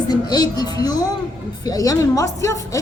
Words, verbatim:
لازم ادي في يوم في ايام المصيف